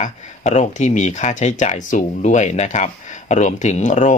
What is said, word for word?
โรคที่มีค่าใช้จ่ายสูงด้วยนะครับรวมถึงโรค